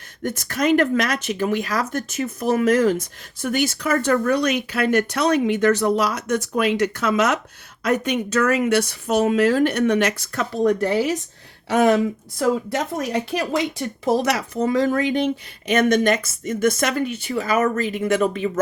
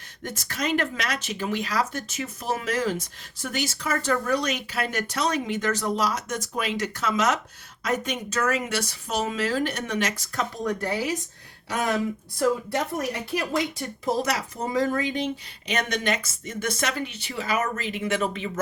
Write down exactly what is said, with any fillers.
It's kind of matching, and we have the two full moons. So these cards are really kind of telling me there's a lot that's going to come up, I think, during this full moon in the next couple of days. Um, so definitely, I can't wait to pull that full moon reading and the next, the seventy-two hour reading that'll be